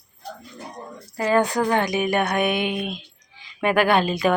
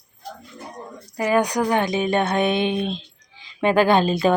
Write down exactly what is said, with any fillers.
तर असं झालेलं आहे. मी आता घालील तेव्हा